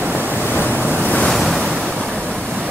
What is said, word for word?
(no speech)